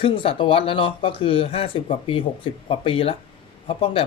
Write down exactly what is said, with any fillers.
ครึ่งศตวรรษแล้วเนาะก็คือห้าสิบกว่าปีหกสิบกว่าปีแล้วเพราะตั้งแต่